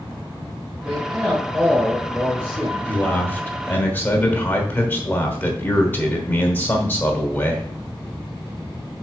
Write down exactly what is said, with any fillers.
They have all long sleeves. He laughed, an excited high-pitched laugh that irritated me in some subtle way.